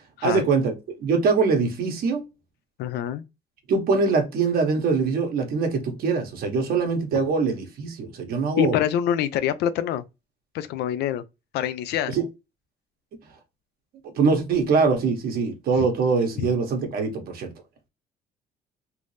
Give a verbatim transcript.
Haz de Ajá, cuenta, yo te hago el edificio, ajá. tú pones la tienda dentro del edificio, la tienda que tú quieras. O sea, yo solamente te hago el edificio. O sea, yo no Y para hago. eso uno necesitaría plata, ¿no? Pues como dinero, para iniciar. Sí, pues no sé, sí, claro, sí, sí, sí. Todo, todo es, y es bastante carito, por cierto.